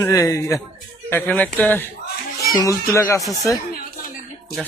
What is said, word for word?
এখানে একটা শিমুল তুলা গাছ আছে।